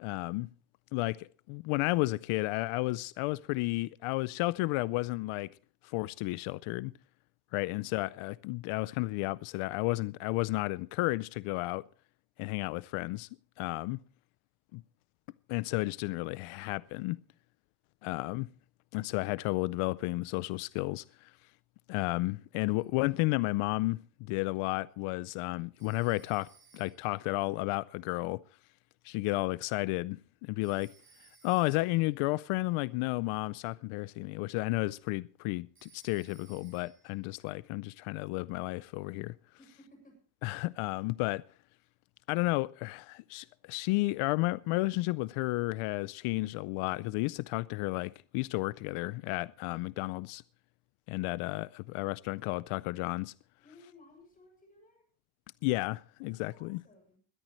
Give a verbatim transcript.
Um, like when I was a kid, I, I was I was pretty I was sheltered, but I wasn't like forced to be sheltered, right? And so I, I was kind of the opposite. I wasn't I was not encouraged to go out and hang out with friends, um, and so it just didn't really happen. Um, and so I had trouble developing the social skills. Um, and w- one thing that my mom did a lot was um, whenever I talked like talked at all about a girl, she'd get all excited and be like, "Oh, is that your new girlfriend?" I'm like, "No, Mom, stop embarrassing me," which I know is pretty pretty t- stereotypical, but I'm just like I'm just trying to live my life over here. um, but I don't know. She or my my relationship with her has changed a lot because I used to talk to her like we used to work together at uh, McDonald's and at a, a restaurant called Taco John's. You and your mom used to work together? Yeah, exactly. Awesome.